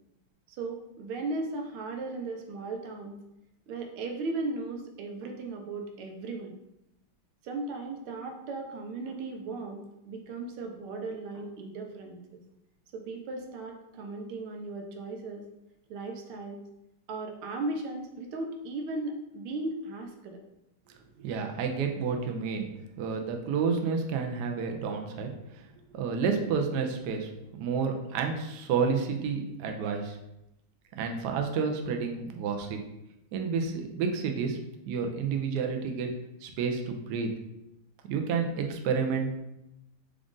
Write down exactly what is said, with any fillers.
So, when is a harder in the small towns where everyone knows everything about everyone? Sometimes that uh, community warmth becomes a borderline interferences. So people start commenting on your choices, lifestyles, or ambitions without even being asked. Yeah, I get what you mean. Uh, the closeness can have a downside. Uh, less personal space, more and solicity advice, and faster spreading gossip. In big, big cities, your individuality gets space to breathe. You can experiment